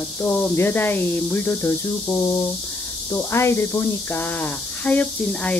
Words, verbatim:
또 몇 아이 물도 더 주고 또 아이들 보니까 하엽진 아이